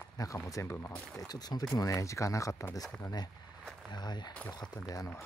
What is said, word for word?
中も全部回って、ちょっとその時もね時間なかったんですけどね、いやーよかったんで、あの